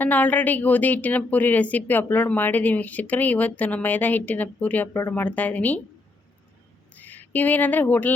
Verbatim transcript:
ನಾನು ಆಲ್ರೆಡಿ ಗೋಧಿ ಹಿಟ್ಟಿನ ಪೂರಿ ರೆಸಿಪಿ ಅಪ್ಲೋಡ್ ಮಾಡಿದ್ದೀನಿ ವೀಕ್ಷಕರೇ. ಇವತ್ತು ನಮ್ಮ ಮೈದಾ ಹಿಟ್ಟಿನ ಪೂರಿ ಅಪ್ಲೋಡ್ ಮಾಡ್ತಾ ಇದ್ದೀನಿ. ಇವೇನಂದರೆ ಹೋಟೆಲ್